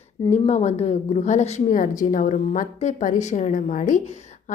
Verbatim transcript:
ನಿಮ್ಮ ಒಂದು ಗೃಹಲಕ್ಷ್ಮಿ ಅರ್ಜಿನ ಅವರು ಮತ್ತೆ ಪರಿಶೀಲನೆ ಮಾಡಿ